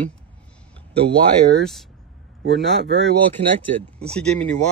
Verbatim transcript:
the wires were not very well connected. He gave me new wires.